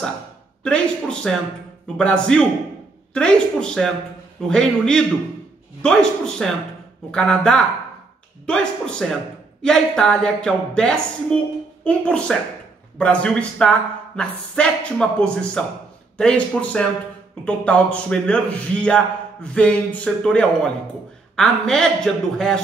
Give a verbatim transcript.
três por cento, no Brasil, três por cento, no Reino Unido, dois por cento, no Canadá, dois por cento, e a Itália, que é o décimo um por cento. O Brasil está na sétima posição, três por cento no total de sua energia vem do setor eólico. A média do resto